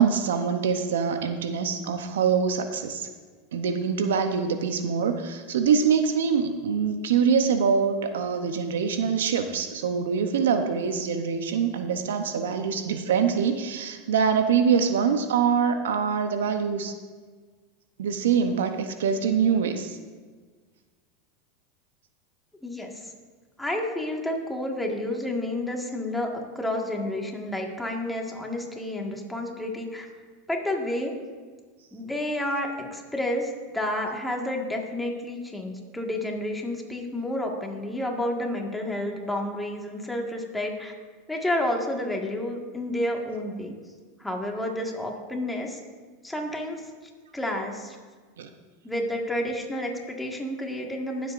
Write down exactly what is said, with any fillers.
Once someone tastes the emptiness of hollow success, they begin to value the peace more. So this makes me mm, curious about uh, the generational shifts. So do you feel that today's generation understands the values differently than the previous ones, or are the values the same but expressed in new ways? Yes, I feel the core values remain the similar across generation like kindness, honesty and responsibility, but the way they are expressed that has that definitely changed. Today generation speak more openly about the mental health, boundaries and self-respect, which are also the value in their own way. However, this openness sometimes clash with the traditional expectation creating the